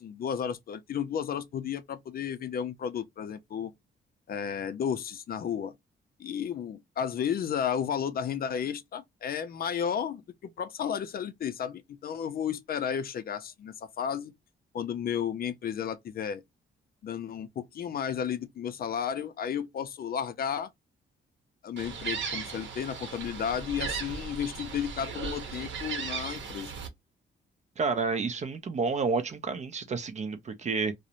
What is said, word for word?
assim, duas horas, tiram duas horas por dia para poder vender um produto, por exemplo, é, doces na rua. E, o, às vezes, a, o valor da renda extra é maior do que o próprio salário C L T, sabe? Então, eu vou esperar eu chegar assim, nessa fase, quando meu, minha empresa ela tiver dando um pouquinho mais ali do que o meu salário, aí eu posso largar o meu emprego como C L T na contabilidade e, assim, investir, dedicar todo o meu tempo na empresa. Cara, isso é muito bom, é um ótimo caminho que você está seguindo, porque